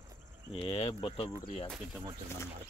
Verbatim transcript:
ಏ ಬತ್ತ ಬಿಡ್ರಿ ಯಾಕೆ ಚಿಂತೆ ಮಾಡ್ತೀರಿ ನಾನು ಮಾಡ್ತೀನಿ